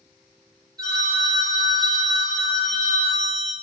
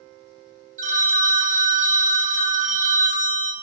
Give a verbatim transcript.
(no speech)